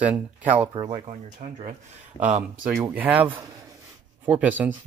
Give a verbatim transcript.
than caliper like on your Tundra. Um, so you have four pistons.